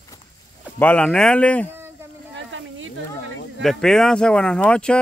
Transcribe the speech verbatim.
Va la Nelly. Despídanse, buenas noches.